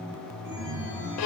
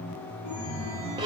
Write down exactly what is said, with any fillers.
(no speech)